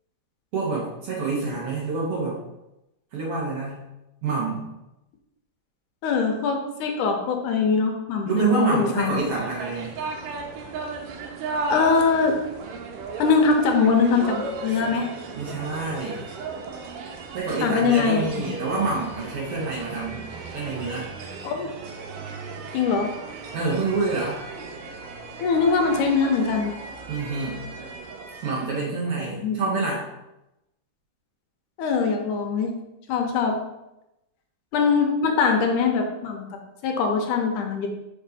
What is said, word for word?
พวกแบบไส้กรอกอีสานไหมหรือว่าพวกแบบเขาเรียกว่าอะไรนะหม่เออพวกไส้กรอกพวกอะไรอย่างเงี้ยเนาะหม่ำรู้ไหมว่าหม่ำไส้กรอกอีสานทำยังไงเอออันนึงทำจากหมูอันนึงทำจากเนื้อไหมไม่ใช่ไส้กรอกอีต่างสานกันยังไงเนื้อก็มีแต่ว่าหม่ำใช้เครื่องในมาทำเครื่องในเนื้อโอ้จริงเหรอเออไม่รู้เลยเหรออืมนึกว่ามันใช้เนื้อเหมือนกันอืมฮึหม่ำจะเป็นเครื่องในชอบไหมล่ะเอออยากลองไหมชอบชอบมันมันต่างกันไหมแบบหม่ำกับไส้กรอกรสชาติมันต่างกันเยอะ